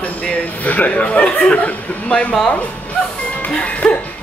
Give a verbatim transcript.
There is my mom.